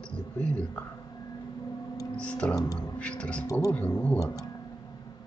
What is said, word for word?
Это не берег. Странно вообще-то расположен, ну ладно.